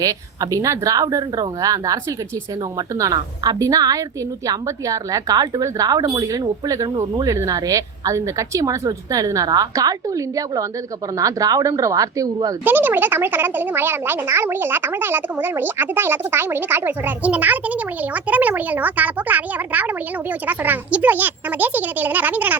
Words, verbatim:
அப்படின்னா திராவிடர்ன்றவங்க அந்த அரசியல் கட்சியை சேர்ந்தவங்க மட்டும்தானா? அப்படின்னா ஆயிரத்தி எண்ணூத்தி ஐம்பத்தி ஆறுல கால்டுவெல் திராவிட மொழிகளின் ஒப்பிலக்கணம்னு ஒரு நூல் எழுதினாரு. அது இந்த கட்சியை மனசுல வச்சுட்டு தான் எழுதினாரா? கால்டுவெல் இந்தியாவுக்குள்ள வந்ததுக்கு அப்புறம் தான் திராவிடம்ன்ற வார்த்தையே உருவாகுது. தென்னிந்திய மொழிகள் தமிழ், கன்னடம், தெலுங்கு, மலையாளம்ல இந்த நாலு மொழிகள்ல தமிழ் தான் எல்லாத்துக்கும் முதல் மொழி, அதுதான் எல்லாத்துக்கும் தாய்மொழின்னு கால்டுவெல் சொல்றாரு. இந்த நாலு தென்னிந்திய மொழிகளையும் திரமிழ மொழிகளும் காலப்போக்கில் அதை அவர் திராவிட மொழிகள் உபயோகிச்சதா சொல்றாங்க. இவ்வளவு ஏன் நம்ம தேசிய கீதத்தை எழுதின ரவீந்திரநாத்